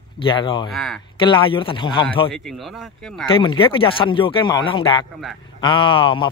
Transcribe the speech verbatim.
Dạ rồi. À. Cái lai vô nó thành hồng à, hồng thôi. Nữa nó, cái, màu cái mình ghép cái da xanh vô cái màu à, nó không đạt. Không đạt. À, mà